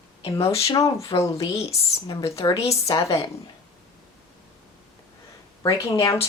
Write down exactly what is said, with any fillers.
Emotional release, number thirty-seven. Breaking down